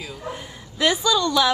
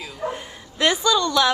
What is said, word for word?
This little love